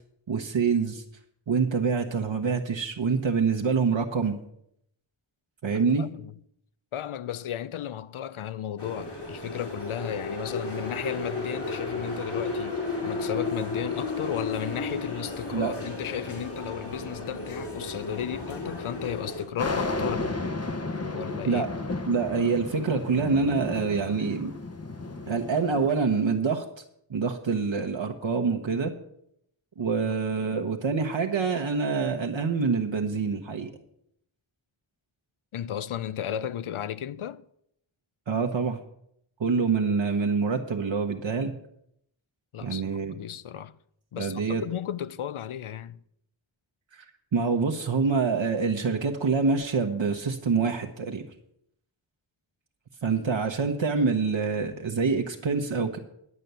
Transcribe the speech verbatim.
والسيلز، وانت بعت ولا ما بعتش، وانت بالنسبة لهم رقم. فاهمني؟ فاهمك، بس يعني انت اللي معطلك عن الموضوع الفكرة كلها. يعني مثلا من الناحية المادية انت شايف ان انت دلوقتي مكسبك ماديا اكتر، ولا من ناحية الاستقرار لا، انت شايف ان انت لو البيزنس ده بتاعك والصيدلية دي بتاعتك فانت هيبقى استقرار اكتر، ولا ايه؟ لا، لا، هي الفكرة كلها ان انا آه، يعني قلقان اولا من الضغط من ضغط ال- الارقام وكده. و... وتاني حاجة انا قلقان من البنزين الحقيقة. انت اصلا انتقالاتك بتبقى عليك انت؟ اه طبعا، كله من من المرتب اللي هو بيديها لي. لا صعبة دي يعني الصراحة، بس اعتقد فديت. ممكن تتفاوض عليها يعني. ما هو بص، هما آه، الشركات كلها ماشية بسيستم واحد تقريبا. فانت عشان تعمل آه، زي اكسبنس او كده،